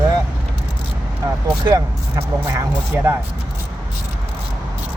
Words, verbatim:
ตัวเครื่องหัดลงไปหาหัวเกียร์ได้